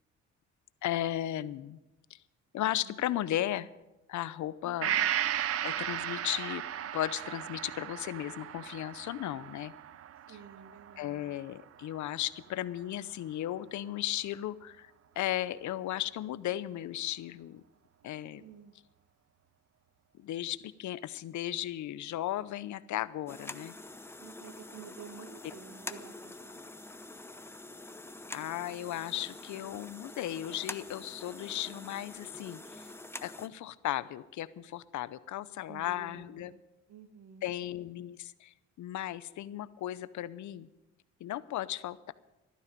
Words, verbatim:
Eh, eu acho que pra mulher, a roupa, eh, transmite pode transmitir pra você mesma confiança ou não, né. Sim, verdade. Eh, eu acho que pra mim, assim, eu tenho um estilo, eh, eu acho que eu mudei o meu estilo, eh Hum. desde pequen assim, desde jovem até agora, né. E Uhum. Ah, eu acho que eu mudei, hoje eu sou do estilo mais, assim, eh, confortável, o que é confortável, calça larga, Uhum, uhum. tênis, mas tem uma coisa pra mim que não pode faltar.